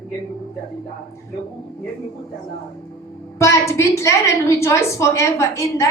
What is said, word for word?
But be glad and rejoice forever in that